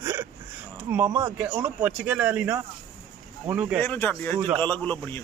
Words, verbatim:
ਮਾਮਾ ਉਹਨੂੰ ਪੁੱਛ ਕੇ ਲੈ ਲਈ ਨਾ ਉਹਨੂੰ ਕਹਿ ਇਹਨੂੰ ਛੱਡ ਯਾਰ ਗਾਲਾਂ ਗੁਲਾਂ ਬੜੀਆਂ